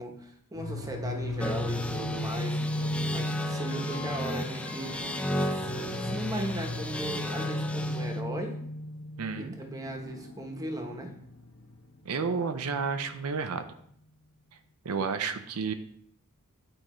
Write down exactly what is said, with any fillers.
uma sociedade em geral e tudo mais, acho que seria bem da hora a gente se imaginar como, às vezes como herói hum. e também às vezes como vilão, né? Eu já acho meio errado. Eu acho que